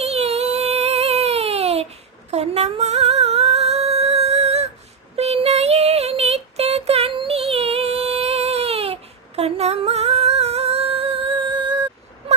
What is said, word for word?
கண்ணம்மா பின்னையே நித்த கண்ணியே கண்ணம்மா